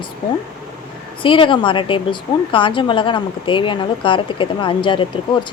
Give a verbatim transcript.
Spoon, சீரகம் அரை table spoon, காஞ்ச மிளகாய் நமக்கு தேவையான அளவு காரத்துக்கு ஏற்ற மாதிரி அஞ்சாறு எடுத்துருக்கோம். ஒரு